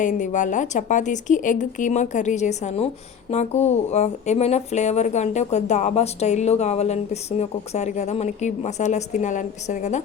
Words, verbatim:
అయింది ఇవాళ చపాతీస్కి egg keema curry చేశాను. నాకు ఏమైనా ఫ్లేవర్గా అంటే ఒక దాబా స్టైల్లో కావాలనిపిస్తుంది ఒక్కొక్కసారి కదా, మనకి మసాలాస్ తినాలనిపిస్తుంది కదా.